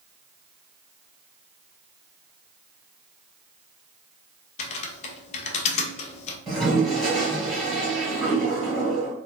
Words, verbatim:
(no speech)